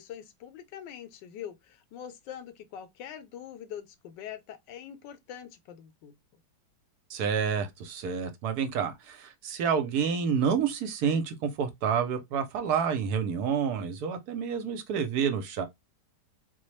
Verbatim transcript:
isso publicamente, viu? Mostrando que qualquer dúvida ou descoberta é importante para o grupo. Certo, certo. Mas vem cá, se alguém não se sente confortável para falar em reuniões ou até mesmo escrever no chat,